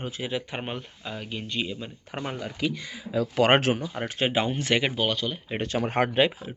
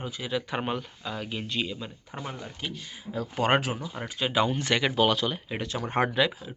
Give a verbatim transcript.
হচ্ছে এটা থার্মাল গেঞ্জি মানে থার্মাল আর কি পরার জন্য, আর হচ্ছে ডাউন জ্যাকেট বলা চলে। এটা হচ্ছে আমার হার্ড ড্রাইভ,